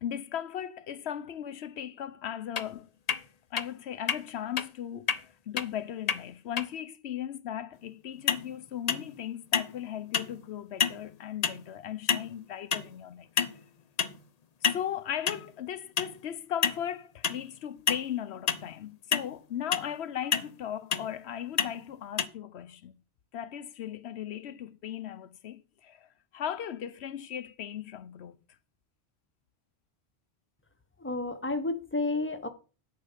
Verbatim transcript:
Discomfort is something we should take up as a, I would say, as a chance to do better in life. Once you experience that, it teaches you so many things that will help you to grow better and better and shine brighter in your life. So I would this this discomfort leads to pain a lot of time. So now I would like to talk, or I would like to ask you a question that is really uh, related to pain. I would say, how do you differentiate pain from growth? Uh, I would say uh,